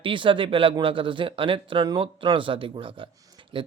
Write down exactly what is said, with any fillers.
T સાથે પહેલાં ગુણાકાર થશે અને ત્રણનો ત્રણ સાથે ગુણાકાર, એટલે